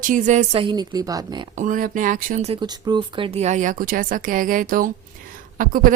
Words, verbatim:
चीज़ें सही निकली बाद में, उन्होंने अपने एक्शन से कुछ प्रूव कर दिया या कुछ ऐसा कह गए तो आपको पता